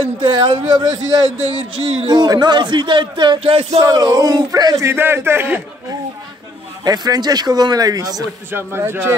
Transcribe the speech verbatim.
Al mio presidente Virgilio! Un no. presidente! C'è solo un presidente! E Francesco come l'hai visto? Francesco